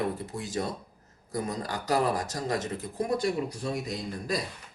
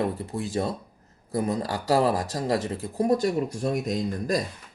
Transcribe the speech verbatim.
이렇게 보이죠? 그러면 아까와 마찬가지로 이렇게 콤보 잭으로 구성이 되어 있는데